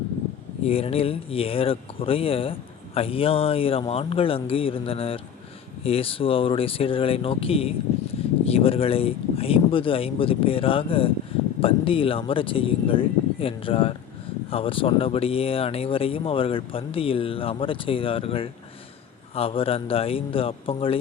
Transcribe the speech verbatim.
ஏனெனில் ஏறக்குறைய ஐயாயிரம் ஆண்கள் அங்கு இருந்தனர். இயேசு அவருடைய சீடர்களை நோக்கி, இவர்களை ஐம்பது ஐம்பது பேராக பந்தியில் அமரச் செய்யுங்கள் என்றார். அவர் சொன்னபடியே அனைவரையும் அவர்கள் பந்தியில் அமரச் செய்தார்கள். அவர் அந்த ஐந்து அப்பங்களையும்